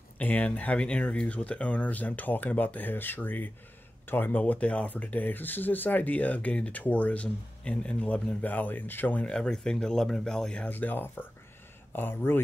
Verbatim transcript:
and having interviews with the owners, them talking about the history, talking about what they offer today. This is this idea of getting to tourism in, in Lebanon Valley and showing everything that Lebanon Valley has to offer. Uh, really